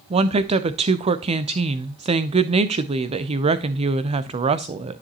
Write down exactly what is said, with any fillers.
One picked up a two-quart canteen, saying good-naturedly that he reckoned he would have to rustle it.